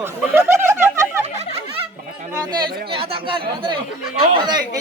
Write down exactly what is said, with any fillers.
Ate, kaya tanggal, Andre.